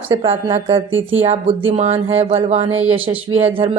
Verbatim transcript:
से प्रार्थना करती थी, आप बुद्धिमान है, बलवान है, यशस्वी है, धर्म